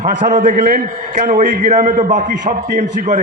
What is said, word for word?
ফাঁসানো দেখলেন কেন? ওই গ্রামে তো বাকি সব টিএমসি করে।